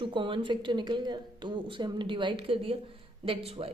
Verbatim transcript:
Two common factor निकल गया तो उसे हमने डिवाइड कर दिया, दैट्स वाई।